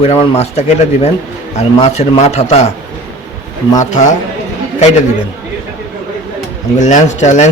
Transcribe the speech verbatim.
আমার মাছটা কেটে দিবেন আর মাছের মাথাটা মাথা কেটে দিবেন। আমি লেন্সটা লেন্স